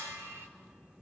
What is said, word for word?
(no speech)